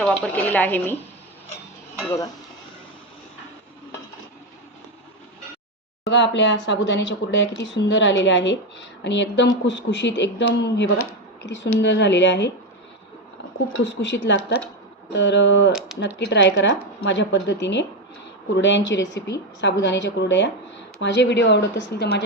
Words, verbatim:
वापर केलेला आहे मी बघा बघा आपल्या साबुदाण्याच्या कुरडया किती सुंदर आलेल्या आहेत आणि एकदम खुसखुशीत एकदम हे बघा किती सुंदर झालेले आहे खूप खुसखुशीत लागतात तर नक्की ट्राय करा माझ्या पद्धतीने कुरडयांची रेसिपी साबुदाण्याच्या कुरडया माझे व्हिडिओ आवडत असतील तर माझ्या